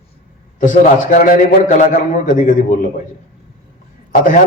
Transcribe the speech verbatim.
तसं राजकारण्याने पण कलाकारांवर कधी कधी बोललं पाहिजे. आता ह्या